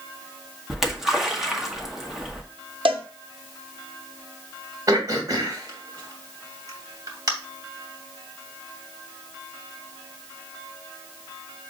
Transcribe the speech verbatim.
(no speech)